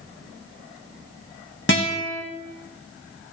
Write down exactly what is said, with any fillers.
(no speech)